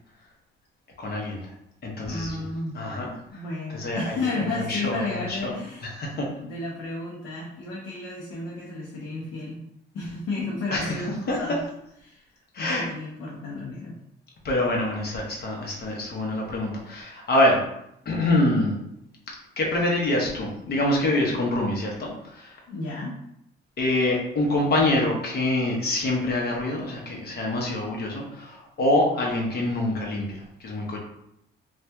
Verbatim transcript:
con alguien. Entonces, Mm, ajá. bueno, Entonces ahí me quedé en así shock, en manera de shock. de la pregunta, igual que yo diciendo que se le sería infiel, pero ha sido pasado. No sé qué le importa en realidad. Pero bueno, bueno, está, está, está, estuvo buena la pregunta. A ver, ¿qué preferirías tú? Digamos que vives con Rumi, ¿cierto? Ya, Eh, un compañero que siempre haga ruido, o sea, que sea demasiado orgulloso, o alguien que nunca limpia, que es muy